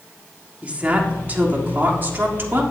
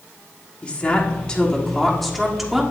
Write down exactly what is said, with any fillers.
He sat till the clock struck twelve.